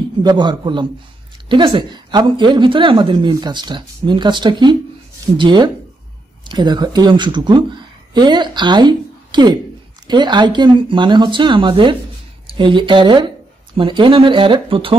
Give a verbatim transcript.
ব্যবহার করলাম, ঠিক আছে। এবং এর ভিতরে আমাদের মেন কাজটা মেন কাজটা কি, যে এ দেখো এই অংশটুকু A I K A I K মানে হচ্ছে আমাদের এই যে অ্যারের মানে এ নামের অ্যারের প্রথম